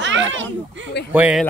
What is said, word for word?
Pues